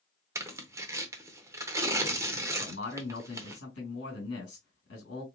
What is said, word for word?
But modern Milton is something more than this, as all